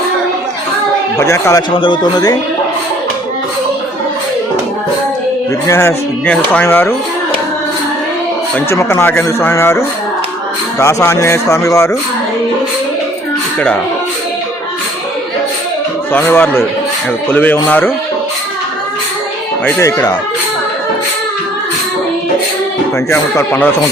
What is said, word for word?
భజన కాలక్షేపం జరుగుతున్నది. విఘ్నేశ విఘ్నేశ్వర స్వామి వారు, పంచముఖ నాగేంద్ర స్వామి వారు, దాసాంజనేయ స్వామి వారు, ఇక్కడ స్వామివార్లు కొలువై ఉన్నారు. అయితే ఇక్కడ పంచామృతాల పండుగ